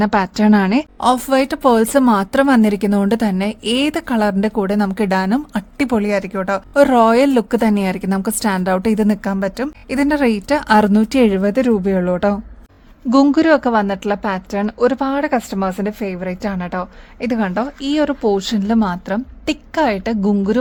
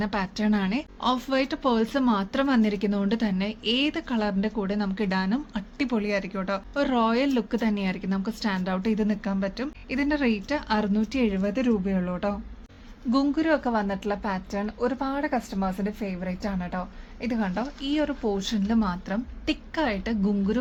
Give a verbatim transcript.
Pattern ആണ്. Of white pearls മാത്രം വന്നിരിക്കുന്നതുകൊണ്ട് തന്നെ ഏത് കളറിന്റെ കൂടെ നമുക്ക് ഇടാനും അടിപൊളിയായിരിക്കും കേട്ടോ. ഒരു റോയൽ ലുക്ക് തന്നെയായിരിക്കും, നമുക്ക് സ്റ്റാൻഡ് ഔട്ട് ചെയ്ത് നിൽക്കാൻ പറ്റും. ഇതിന്റെ റേറ്റ് അറുന്നൂറ്റി എഴുപത് രൂപയുള്ളൂ കേട്ടോ. ഗുങ്കുരു ഒക്കെ വന്നിട്ടുള്ള പാറ്റേൺ ഒരുപാട് കസ്റ്റമേഴ്സിന്റെ ഫേവറേറ്റ് ആണ് കേട്ടോ. ഇത് കണ്ടോ, ഈ ഒരു പോർഷനിൽ മാത്രം തിക്കായിട്ട് ഗുങ്കുരു